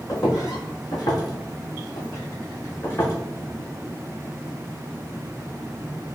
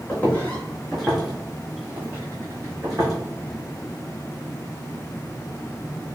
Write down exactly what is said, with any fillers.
(no speech)